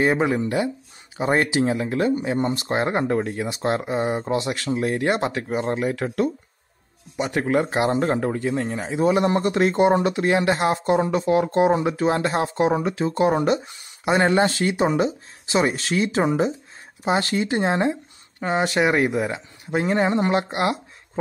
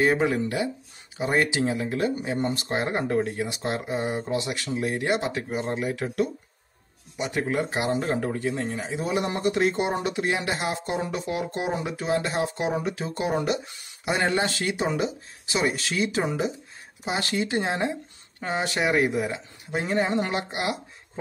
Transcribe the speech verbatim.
കേബിളിൻ്റെ rating അല്ലെങ്കിൽ M M square കണ്ടുപിടിക്കുന്ന square cross sectional area particular related to particular current കണ്ടുപിടിക്കുന്നത് എങ്ങനെയാണ്. ഇതുപോലെ നമുക്ക് ത്രീ കോർ ഉണ്ട്, ത്രീ ആൻഡ് ഹാഫ് കോർ ഉണ്ട്, ഫോർ കോർ ഉണ്ട്, ടു ആൻഡ് ഹാഫ് കോർ ഉണ്ട്, ടു കോർ ഉണ്ട്. അതിനെല്ലാം ഷീറ്റ് ഉണ്ട്, സോറി ഷീറ്റ് ഉണ്ട്. അപ്പോൾ ആ ഷീറ്റ് ഞാൻ ഷെയർ ചെയ്ത് തരാം. അപ്പോൾ ഇങ്ങനെയാണ് നമ്മൾ ആ